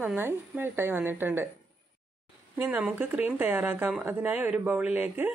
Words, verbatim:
നന്നായി മെൽട്ടായി വന്നിട്ടുണ്ട്. ഇനി നമുക്ക് ക്രീം തയ്യാറാക്കാം. അതിനായി ഒരു ബൗളിലേക്ക്